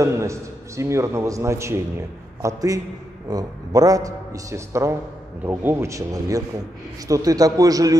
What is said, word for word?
ценность всемирного значения, а ты брат и сестра другого человека, что ты такой же